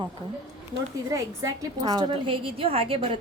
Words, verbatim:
ನೋಡ್ತಿದ್ರೆ exactly poster ಅಲ್ಲಿ ಹೇಗಿದೆಯೋ ಹಾಗೆ ಬರುತ್ತೆ.